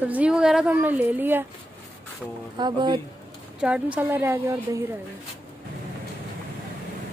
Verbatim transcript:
सब्जी वगैरह तो हमने ले लिया, तो अब चाट मसाला रह गया और दही रह गया।